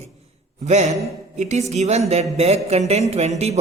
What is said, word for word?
When it is given that bag contains twenty